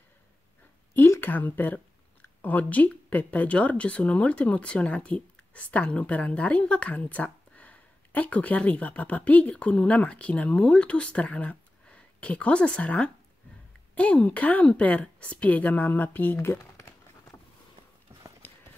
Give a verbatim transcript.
Il camper. Oggi Peppa e George sono molto emozionati. Stanno per andare in vacanza. Ecco che arriva Pappa Pig con una macchina molto strana. Che cosa sarà? È un camper, spiega Mamma Pig.